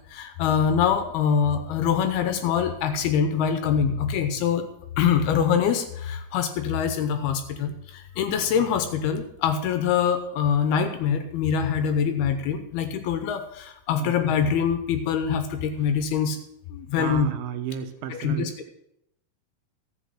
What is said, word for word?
Uh, now, uh, Rohan had a small accident while coming. Okay, so Rohan is hospitalized in the hospital. In the same hospital, after the uh, nightmare, Mira had a very bad dream. Like you told, na, after a bad dream, people have to take medicines when Ah, ah, yes, getting personal. this.